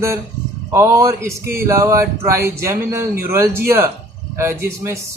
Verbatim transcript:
और इसके अलावा ट्राइजेमिनल न्यूरोलजिया जिसमें